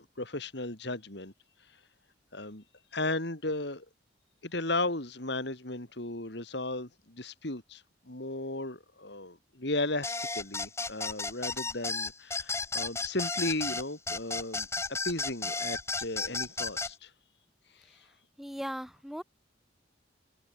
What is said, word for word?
professional judgment, um, and uh, it allows management to resolve disputes more uh, realistically uh, rather than um, simply, you know, um appeasing at uh, any cost. Yeah,